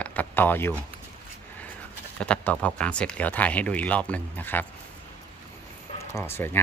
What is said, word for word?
ตัดต่ออยู่จะตัดต่อเผากลางเสร็จเดี๋ยวถ่ายให้ดูอีกรอบหนึ่งนะครับก็สวยงาม